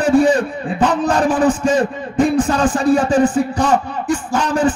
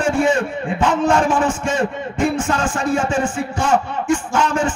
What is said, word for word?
দিয়ে বাংলার মানুষকে দিন সারা শরিয়তের শিক্ষা ইসলামের